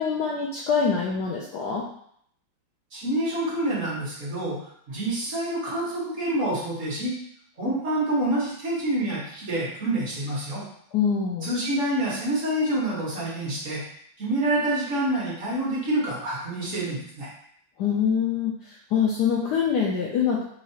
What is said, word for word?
ほんまに近い内容なんですか？シミュレーション訓練なんですけど、実際の観測現場を想定し、本番と同じ手順や機器で訓練していますよ。うん。通信ラインやセンサー異常などを再現して、決められた時間内に対応できるかを確認しているんですね。うーん。あ、その訓練でうまく